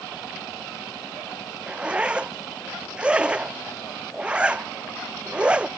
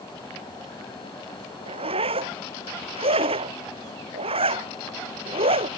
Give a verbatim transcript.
(no speech)